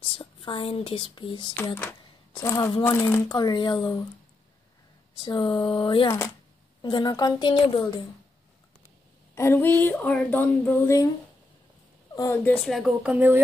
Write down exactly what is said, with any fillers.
find this piece yet. So I have one in color yellow. So yeah, I'm gonna continue building. And we are done building uh, this Lego chameleon.